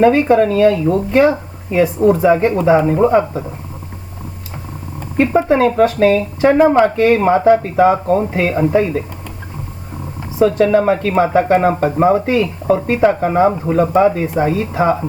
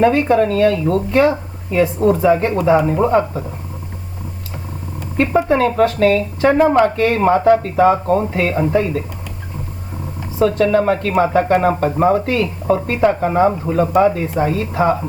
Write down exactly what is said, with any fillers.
ನವೀಕರಣೀಯ ಯೋಗ್ಯ ಎಸ್ ಊರ್ಜಾಗೆ ಉದಾಹರಣೆಗಳು ಆಗ್ತದೆ. ಇಪ್ಪತ್ತನೇ ಪ್ರಶ್ನೆ, ಚೆನ್ನಮ್ಮಾಕೆ ಮಾತಾ ಪಿತಾ ಕೌನ್ ಥೇ ಅಂತ ಇದೆ. ಸೊ ಚೆನ್ನಮ್ಮ की माता का नाम पद्मावती और पिता का नाम धूलप्पा देसाई था.